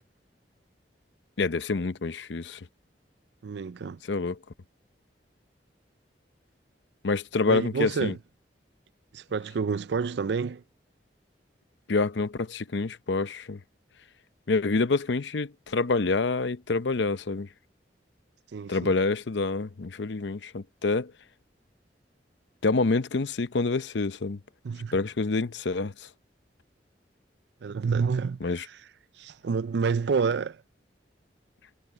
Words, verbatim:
É, deve ser muito mais difícil. Vem cá. Você é louco. Mas tu trabalha com E o que você? assim? Você pratica algum esporte também? Pior que não pratico nenhum esporte. Minha vida é basicamente trabalhar e trabalhar, sabe? Sim, sim. Trabalhar e estudar, infelizmente. Até, até o momento que eu não sei quando vai ser, sabe? Espero que as coisas deem certo. É verdade, cara. Mas, Mas, pô, é.